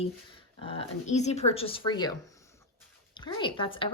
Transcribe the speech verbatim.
uh, an easy purchase for you. All right, that's everything.